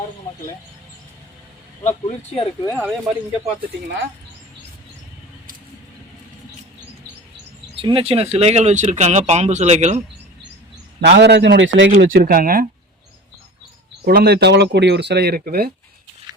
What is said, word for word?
பாருங்க மக்களே, நல்லா குளிர்ச்சியாக இருக்குது. அதே மாதிரி இங்கே பார்த்துட்டிங்கன்னா சின்ன சின்ன சிலைகள் வச்சுருக்காங்க, பாம்பு சிலைகள், நாகராஜனுடைய சிலைகள் வச்சுருக்காங்க. குழந்தை தவளக்கூடிய ஒரு சிலை இருக்குது.